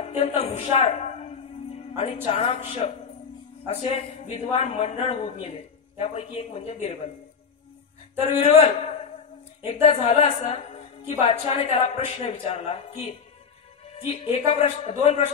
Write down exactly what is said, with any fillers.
अत्यंत हुशार आणि चाणाक्ष असे विद्वान मंडळ होऊन गेले. त्यापैकी एक म्हणजे बिरबल. तर बिरबल एकदा झालं असं की बादशहाने त्याला प्रश्न विचारला की ती एका प्रश्न दोन प्रश्न